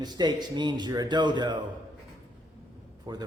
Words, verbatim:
Mistakes means you're a dodo for the